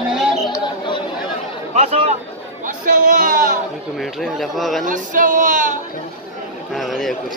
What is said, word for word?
Aku main reh, dah faham kan? Ah, dia aku.